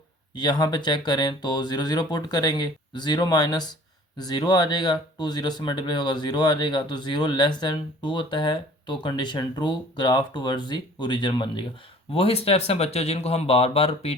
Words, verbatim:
यहाँ पे चेक करें तो ज़ीरो ज़ीरो पुट करेंगे, ज़ीरो माइनस ज़ीरो आ जाएगा, टू ज़ीरो से मल्टीप्लाई होगा ज़ीरो आ जाएगा, तो ज़ीरो लेस देन टू होता है तो condition true, graph towards the origin बन जाएगा। वही स्टेप्स हैं बच्चों जिनको हम बार बार रिपीट